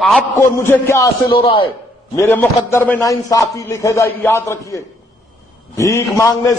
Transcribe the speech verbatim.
आपको और मुझे क्या हासिल हो रहा है? मेरे मुकद्दर में नाइंसाफी लिखे जाएगी, याद रखिए। भीख मांगने